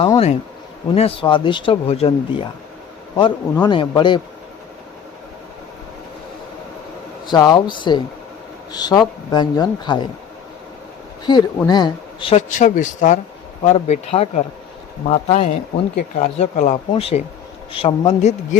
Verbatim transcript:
ने उन्हें स्वादिष्ट भोजन दिया और उन्होंने बड़े चाव से सब व्यंजन खाए। फिर उन्हें स्वच्छ बिस्तर पर बिठाकर माताएं उनके कार्यकलापों से संबंधित गीत